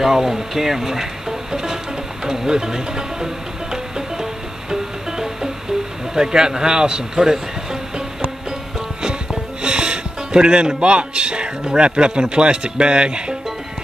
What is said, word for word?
Y'all on the camera. Come with me. I'll take that in the house and put it put it in the box and wrap it up in a plastic bag.